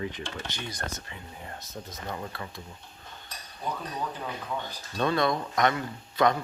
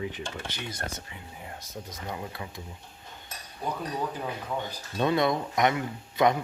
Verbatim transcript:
reach it, but geez, that's a pain in the ass. That does not look comfortable. Welcome to working on cars. No, no, I'm I'm